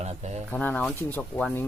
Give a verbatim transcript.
Kana naon cing sok wani